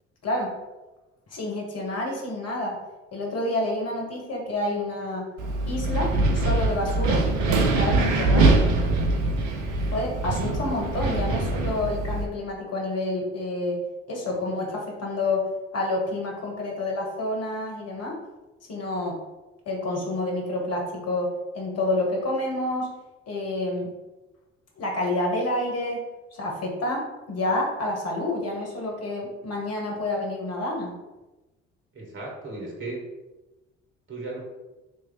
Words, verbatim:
Claro, sin gestionar y sin nada. El otro día leí una noticia que hay una isla solo de basura. Pues asusta un montón, ya no solo el cambio climático a nivel de eso, cómo está afectando a los climas concretos de las zonas y demás, sino el consumo de microplásticos en todo lo que comemos, eh, la calidad del aire, o sea, afecta ya a la salud, ya no es solo que mañana pueda venir una dana. Exacto, y es que tú ya no,